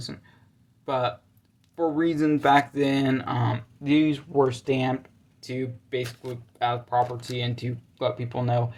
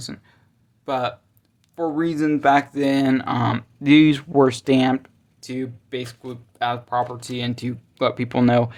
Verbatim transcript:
but for reasons back then, um, these were stamped to basically as property and to let people know